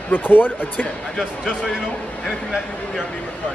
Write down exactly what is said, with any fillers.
Record a tick. Yeah, just, just so you know, anything that you do, you're being recorded.